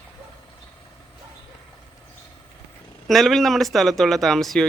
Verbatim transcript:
നിലവിൽ നമ്മുടെ സ്ഥലത്തുള്ള താമസ